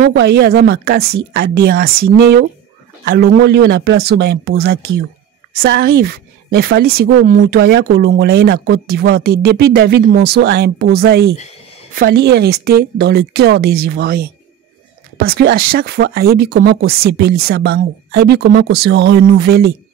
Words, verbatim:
moko ye aza makasi a déraciner yo alongoli yo na place ba imposa ki yo. Ça arrive, mais fali siko mutu aya kolongola ye na Côte d'Ivoire te. Depuis David Monceau a imposé ye, Fali est resté dans le cœur des Ivoiriens. Parce que à chaque fois, ayebi comment ko sepelisa bango, ayebi comment ko se renouveler.